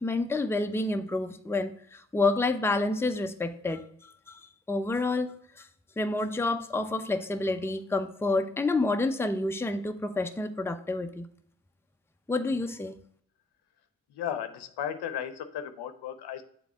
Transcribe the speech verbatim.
Mental well being improves when work life balance is respected. Overall, remote jobs offer flexibility, comfort, and a modern solution to professional productivity. What do you say? Yeah, despite the rise of the remote work, I